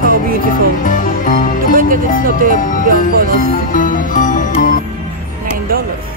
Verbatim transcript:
How beautiful. Too bad that it's not a bonus. Nine dollars.